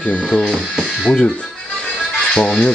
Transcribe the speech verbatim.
то будет вполне